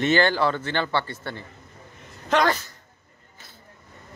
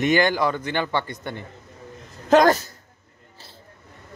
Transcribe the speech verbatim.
Real original Pakistani.